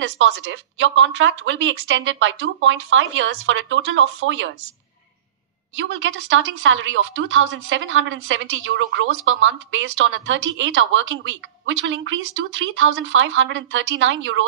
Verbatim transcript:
is positive, your contract will be extended by two point five years for a total of four years. You will get a starting salary of two thousand seven hundred seventy euro gross per month based on a thirty-eight hour working week, which will increase to three thousand five hundred thirty-nine euros